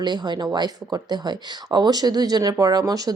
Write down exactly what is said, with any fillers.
হয় না, ওয়াইফও করতে হয়। অবশ্যই দুইজনের পরামর্শ